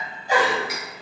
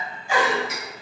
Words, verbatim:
(no speech)